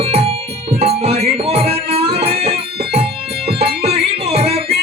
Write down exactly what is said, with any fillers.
(no speech)